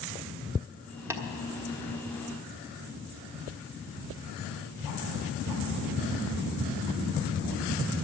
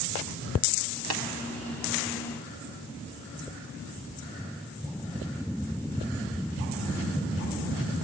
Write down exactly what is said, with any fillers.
(no speech)